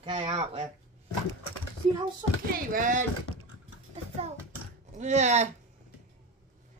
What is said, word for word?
Okay, aren't we? See how soft Kieran? I fell. Yeah.